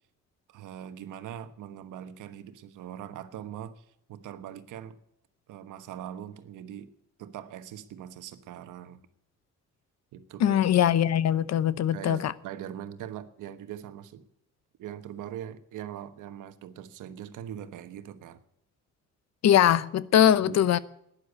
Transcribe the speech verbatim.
eh, gimana mengembalikan hidup seseorang atau memutarbalikkan eh, masa lalu untuk menjadi tetap eksis di masa sekarang. Itu Hmm, kayak iya, iya, iya, betul, betul, betul, kayak Kak. Spider-Man kan lah, yang juga sama se- yang terbaru yang yang, la- yang Mas Dokter Stranger kan juga kayak gitu kan. Iya, betul, betul banget.